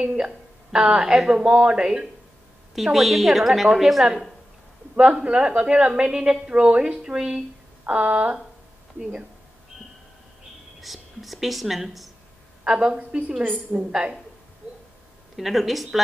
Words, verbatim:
uh, Evermore đấy. Xong rồi tiếp theo nó lại có thêm là vâng, nó lại có thêm là Many Natural History uh, gì nhỉ? Specimens. À vâng, specimens đấy. Thì nó được display